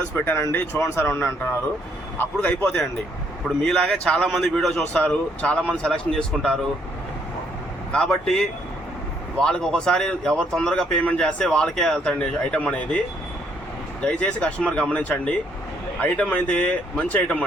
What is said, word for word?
పెట్టానండి చూడండి సార్ ఉండి అంటున్నారు. అప్పుడు అయిపోతాయండి. ఇప్పుడు మీలాగే చాలామంది వీడియో చూస్తారు, చాలామంది సెలెక్షన్ చేసుకుంటారు. కాబట్టి వాళ్ళకి ఒకసారి ఎవరు తొందరగా పేమెంట్ చేస్తే వాళ్ళకే వెళ్తాయండి ఐటమ్ అనేది. దయచేసి కస్టమర్ గమనించండి. ఐటమ్ అయితే మంచి ఐటమ్